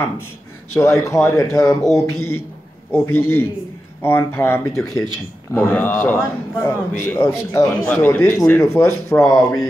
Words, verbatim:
arms. So I call the term O P E, on-palm education model. So, uh, so, uh, so this will be the first floor. We